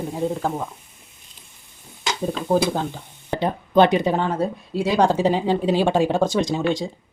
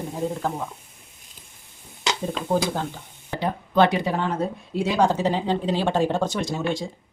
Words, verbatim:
അത് എടുക്കാൻ പോവാം. എടുക്കാം കോരി എടുക്കാൻ കേട്ടോ. പറ്റ വാട്ടിയെടുത്തേക്കണാണത്. ഇതേ പാത്രത്തിൽ തന്നെ ഞാൻ ഇതിനെ ബട്ടർ ഇവിടെ കുറച്ച് വെളിച്ചെണ്ണ കൂടി വെച്ച്